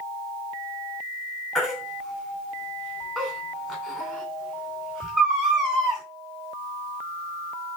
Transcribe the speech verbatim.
(no speech)